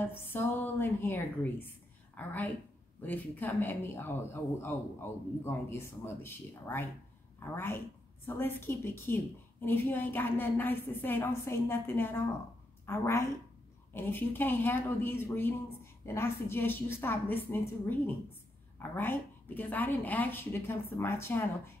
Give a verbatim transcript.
soul and hair grease, all right? But if you come at me, oh, oh, oh, oh, you're going to get some other shit, all right? All right? So let's keep it cute. And if you ain't got nothing nice to say, don't say nothing at all, all right? And if you can't handle these readings, then I suggest you stop listening to readings, all right? Because I didn't ask you to come to my channel